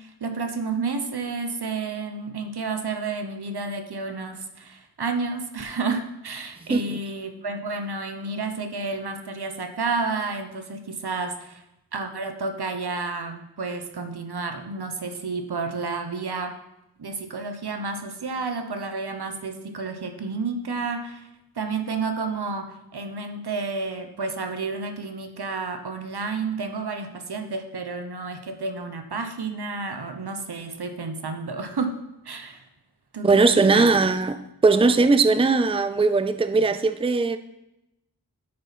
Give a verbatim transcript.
los próximos meses, en, en qué va a ser de mi vida de aquí a unos años. Y pues bueno, en Mira sé que el máster ya se acaba, entonces quizás ahora toca ya pues continuar, no sé si por la vía de psicología más social o por la vía más de psicología clínica. También tengo como en mente pues abrir una clínica online. Tengo varios pacientes, pero no es que tenga una página, no sé, estoy pensando. ¿Tú Bueno, qué piensas? suena, pues no sé, me suena muy bonito. Mira, siempre